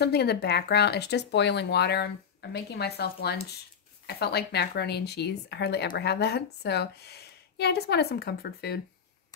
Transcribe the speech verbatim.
something in the background. It's just boiling water. I'm, I'm making myself lunch. I felt like macaroni and cheese. I hardly ever have that. So yeah, I just wanted some comfort food.